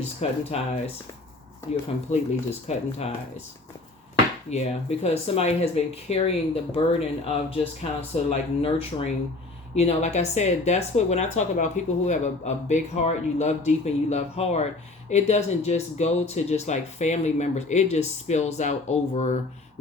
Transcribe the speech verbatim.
Just cutting ties. You're completely just cutting ties. Yeah, because somebody has been carrying the burden of just kind of sort of like nurturing. You know, like I said, that's what, when I talk about people who have a, a big heart, you love deep and you love hard, it doesn't just go to just like family members. It just spills out over